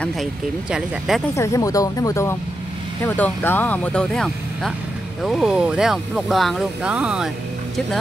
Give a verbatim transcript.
Ông thầy kiểm tra lấy xe. Đấy, thấy, thấy, thấy mô tô không? Thấy mô tô không? Thấy mô tô. Đó, mô tô thấy không? Đó. Ồ, thấy không? Nó một đoàn luôn. Đó. Trước nữa.